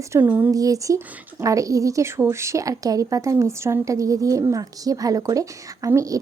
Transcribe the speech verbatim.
একটু নুন দিয়েছি আর এদিকে সর্ষে আর ক্যারি পাতার মিশ্রণটা দিয়ে দিয়ে মাখিয়ে ভালো করে আমি